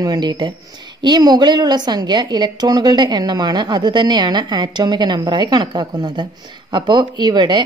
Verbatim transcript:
വേണ്ടിയിട്ട് ഈ മുകളിലുള്ള സംഖ്യ ഇലക്ട്രോണുകളുടെ എണ്ണമാണ്, അത് തന്നെയാണ് ആറ്റോമിക നമ്പറായി കണക്കാക്കുന്നത്. അപ്പോൾ ഇവിടെ